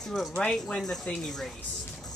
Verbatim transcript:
Do it right when the thing erased.